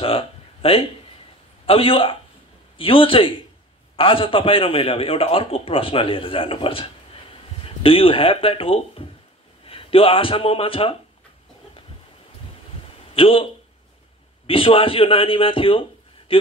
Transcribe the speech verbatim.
है। अब यो यो चाहिँ आज तपाईँ र मैले अब एउटा अर्को प्रश्न लिएर जानुपर्छ। Do you have that hope? त्यो आशा ममा छ जो विश्वास यो नानीमा थियो,